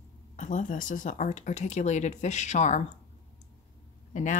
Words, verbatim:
I love this. This is an art articulated fish charm. And now